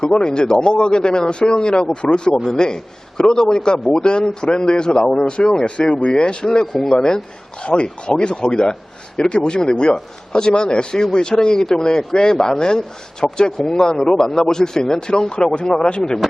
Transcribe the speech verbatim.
그거는 이제 넘어가게 되면 수용이라고 부를 수가 없는데, 그러다 보니까 모든 브랜드에서 나오는 수용 에스유브이의 실내 공간은 거의 거기서 거기다 이렇게 보시면 되고요. 하지만 에스유브이 차량이기 때문에 꽤 많은 적재 공간으로 만나보실 수 있는 트렁크라고 생각을 하시면 되고요.